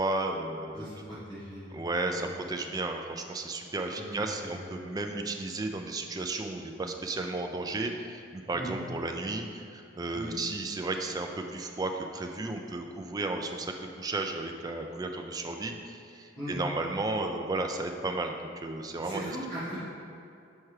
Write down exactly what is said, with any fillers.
heu, Ça fait pas terrible. ouais, ça protège bien, hein. Franchement, c'est super efficace et on peut même l'utiliser dans des situations où on n'est pas spécialement en danger. Mmh, par exemple, pour la nuit, heu, Oui. si c'est vrai que c'est un peu plus froid que prévu, on peut couvrir son sac de couchage avec la couverture de survie et Mmh. normalement, heu, voilà, ça aide pas mal donc heu, c'est vraiment C'est des faux astuces. quand même?